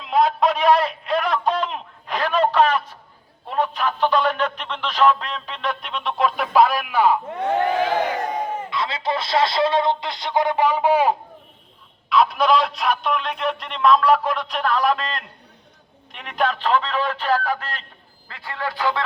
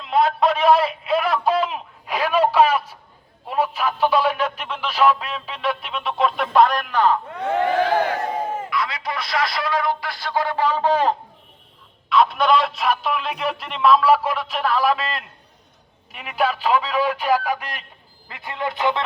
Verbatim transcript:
মঠবাড়িয়ায় এরকম হেন কাজ কোন ছাত্র দলের নেতৃবৃন্দ সহ বিএনপির নেতৃবৃন্দ করতে পারেন না। আমি প্রশাসনের উদ্দেশ্য করে বলবো, আপনারা ওই ছাত্রলীগের যিনি মামলা করেছেন আলামিন, তিনি তার ছবি রয়েছে একাধিক মিছিলের ছবি